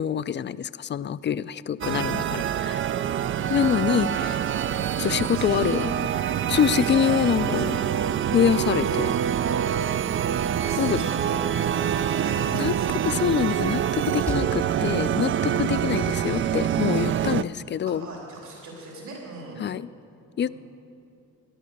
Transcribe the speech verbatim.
うわけじゃないですか、そんなお給料が低くなるんだから。なのに、そう、仕事あるわ。そう、責任をなんか増やされて。なんか、なんとかそうなんです。納得できなくって、納得できないんですよってもう言ったんですけど、はい。言っ